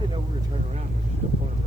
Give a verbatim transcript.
I know we're going to turn around.